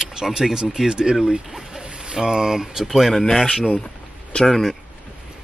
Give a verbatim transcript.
So I'm taking some kids to Italy um, to play in a national tournament.